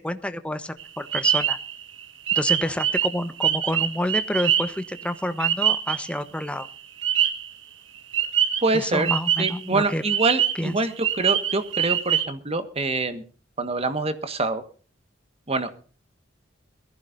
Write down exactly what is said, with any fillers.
cuenta que puedes ser mejor persona. Entonces empezaste como, como con un molde, pero después fuiste transformando hacia otro lado. Puede Eso ser, más o sí. menos lo Bueno, que igual, igual piensas. yo creo, yo creo, por ejemplo, eh, cuando hablamos de pasado, bueno,